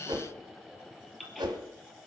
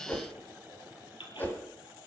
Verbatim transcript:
(no speech)